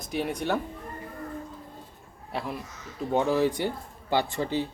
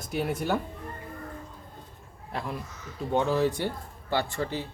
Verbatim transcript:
এনেছিলাম, এখন একটু বড় হয়েছে, পাঁচ ছটি